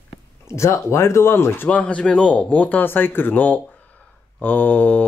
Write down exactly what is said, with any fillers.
ザ・ワイルドワンの一番初めのモーターサイクルの、